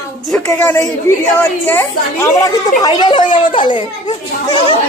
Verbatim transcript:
ঝুঁকে গানে ভিডিও হচ্ছে, আমরা কিন্তু ভাইরাল হয়ে যাবো তাহলে।